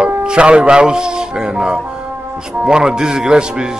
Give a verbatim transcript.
Charlie Rouse and uh, one of Dizzy Gillespie's